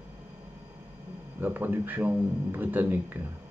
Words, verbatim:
la production britannique.